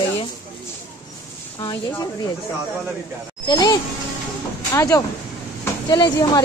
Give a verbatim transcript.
ये हाँ ये चल रही है। चले आ जाओ, चले जी हमारे